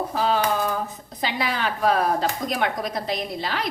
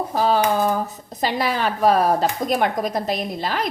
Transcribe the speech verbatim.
ಸಣ್ಣ ಅಥವಾ ದಪ್ಪಗೆ ಮಾಡ್ಕೋಬೇಕಂತ ಏನಿಲ್ಲ.